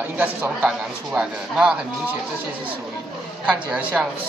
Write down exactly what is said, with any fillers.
应该是从胆囊出来的，那很明显这些是属于看起来像